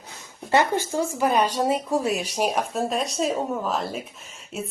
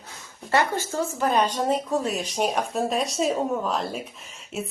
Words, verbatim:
Також тут збережений колишній автентичний умивальник. І